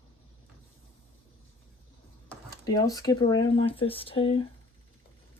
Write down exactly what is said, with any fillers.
Do y'all skip around like this too?